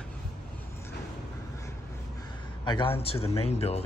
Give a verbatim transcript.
I got into the main building.